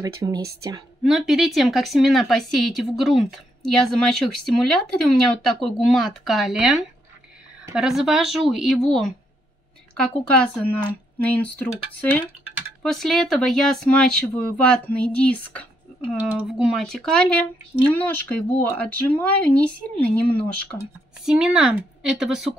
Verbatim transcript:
вместе. Но перед тем, как семена посеять в грунт, я замочу их в стимуляторе. У меня вот такой гумат калия. Развожу его, как указано на инструкции. После этого я смачиваю ватный диск в гумате калия. Немножко его отжимаю, не сильно, немножко. Семена этого суккулента